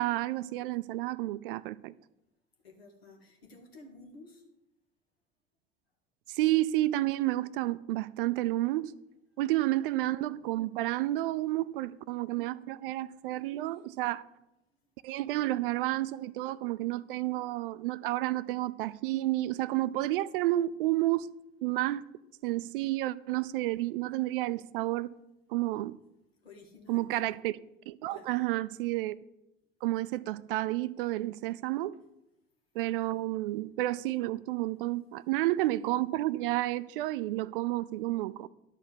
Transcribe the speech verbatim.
algo así a la ensalada, como queda perfecto. Es verdad. ¿Y te gusta el hummus? Sí, sí, también me gusta bastante el hummus. Últimamente me ando comprando hummus porque como que me da flojera hacerlo. O sea, si bien tengo los garbanzos y todo, como que no tengo, no, ahora no tengo tahini. O sea, como podría hacerme un hummus más sencillo, no sé, no tendría el sabor como, como Original. característico, Claro. ajá, sí, de como ese tostadito del sésamo. Pero, mm, pero sí, me gusta un montón. Normalmente me compro ya hecho y lo como así como,